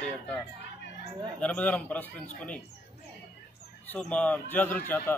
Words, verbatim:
యొక్క జన్మదినం పురస్కరించుకొని సో మా విద్యార్థుల చేత